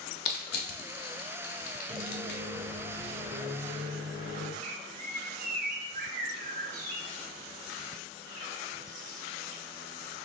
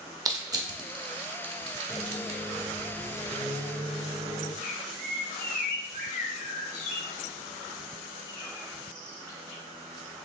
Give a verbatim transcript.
(no speech)